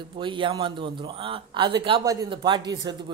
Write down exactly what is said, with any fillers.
போய் ஏமாந்து வந்துடும். அது காப்பாற்றி இந்த பாட்டியும் செத்து போய்